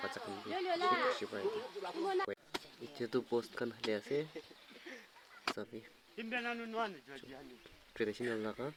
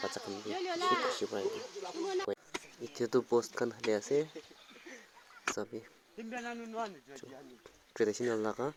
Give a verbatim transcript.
Itu tu post kan ada ase sabi traditional laga